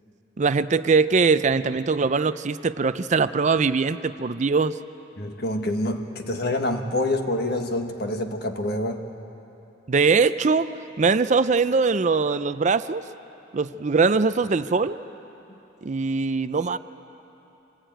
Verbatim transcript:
La gente cree que el calentamiento global no existe, pero aquí está la prueba viviente, por Dios. Es como que, no, que te salgan ampollas por ir al sol, te parece poca prueba. De hecho, me han estado saliendo en, lo- en los brazos los granos estos del sol y no más.